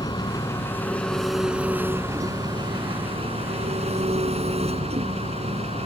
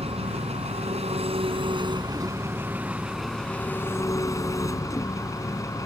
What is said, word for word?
(no speech)